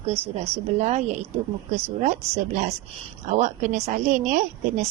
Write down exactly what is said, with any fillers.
muka surat sebelah, iaitu muka surat sebelas. Awak kena salin ya, kena